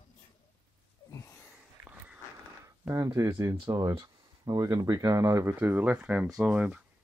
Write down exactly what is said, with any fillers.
And here's the inside. Now we're going to be going over to the left hand side